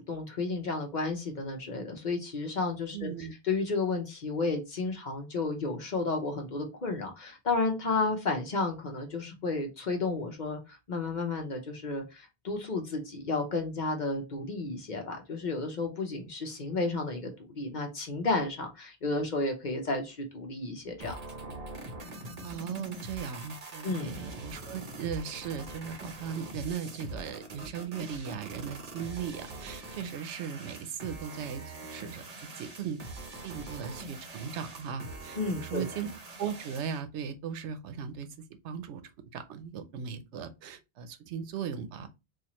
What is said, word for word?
动推进这样的关系等等之类的。所以其实上就是嗯。对于这个问题，我也经常就有受到过很多的困扰。当然它反向可能就是会催动我说，慢慢慢慢地就是督促自己要更加地独立一些吧。就是有的时候不仅是行为上的一个独立，那情感上有的时候也可以再去独立一些这样子。哦，这样。对，嗯。你说呃，是，就是好像人的这个人生阅历呀，人的经历呀，确实是每一次都在促使着自己更进一步地去成长哈。嗯，对的。说经波折呀，对，都是好像对自己帮助成长有这么一个，呃，促进作用吧。